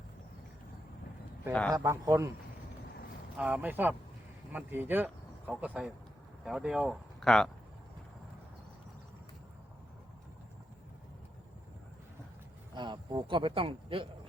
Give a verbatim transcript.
แต่ถ้าบางคนอ่าไม่ชอบมันถี่เยอะเขาก็ใส่แถวเดียวครับอ่าปลูกก็ไม่ต้องเยอะ